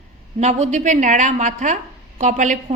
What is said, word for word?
নবদ্বীপের ন্যাড়া মাথা, কপালে